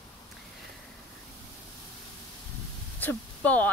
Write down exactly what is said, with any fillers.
to buy